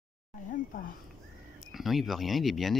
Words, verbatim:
Ayan pa. Non, il veut rien, il est bien.